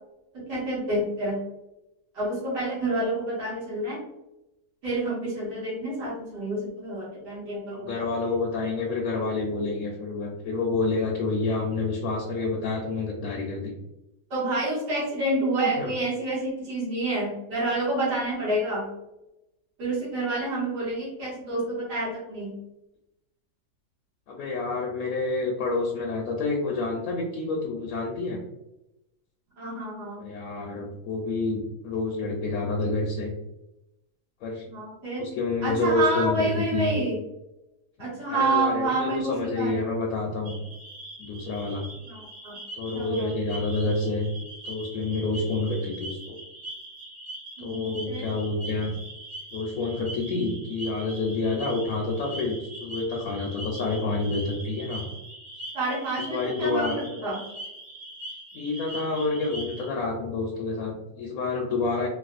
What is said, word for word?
तो कहते अब देखते हैं। अब उसको पहले घर वालों को बता के चलना है, फिर हम भी चलते देखने साथ में चलेंगे उसके घर वाले आंटी अंकल को। घर वालों को बताएंगे, फिर घर वाले बोलेंगे, फिर वह फिर वो बोलेगा कि भैया हमने विश्वास करके बताया, तुमने गद्दारी कर दी। तो भाई उसका एक्सीडेंट हुआ है, कोई ऐसी वैसी चीज नहीं है, घर वालों को बताना ही पड़ेगा। फिर उसके घर वाले हमें बोलेंगे कि कैसे दोस्त को बताया तक नहीं। अबे यार, मेरे पड़ोस में रहता था एक, वो जानता विक्की को, तू जानती है? हाँ हाँ हाँ। यार वो भी रोज लड़के जाता था घर से, पर हाँ फिर। उसकी मम्मी मुझे अच्छा रोज हाँ फोन वही करती वही थी। वही। अच्छा अरे वो, हाँ अरे हाँ तो मेरे तू को समझ उसकी रही है, कहानी। मैं बताता हूँ दूसरा वाला। हाँ हाँ। तो हाँ रोज हाँ। लड़के जाता था घर से, तो उसकी मम्मी रोज फोन करती थी उसको। हम्म, तो फिर। क्या बोलते हैं, रोज फोन करती थी कि आजा जल्दी आजा, उठाता था, फिर सुबह तक आ जाता था, साढ़े पाँच बजे तक, ठीक है ना। साढ़े पांच इस बजे बार तक क्या काम दोबारा करता था? पीता था और क्या, घूमता था रात में दोस्तों के साथ। इस बार दोबारा